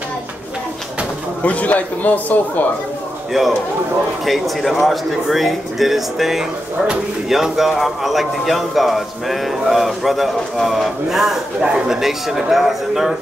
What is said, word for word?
Who'd you like the most so far? Yo, K T the Arch Degree did his thing. The young God, I, I like the young gods, man. Uh, brother uh, from the Nation of Gods and Earth.